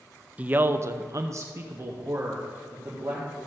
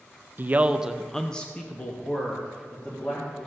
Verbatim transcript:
He yelled in unspeakable horror, but the black